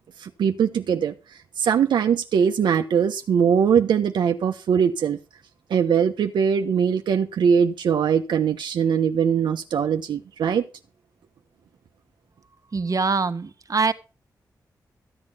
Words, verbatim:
f- people together. Sometimes taste matters more than the type of food itself. A well prepared meal can create joy, connection, and even nostalgia, right? Yeah, I